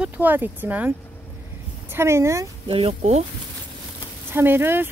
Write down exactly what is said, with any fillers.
초토화됐지만 참외는 열렸고 참외를